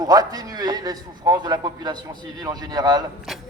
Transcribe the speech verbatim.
pour atténuer les souffrances de la population civile en général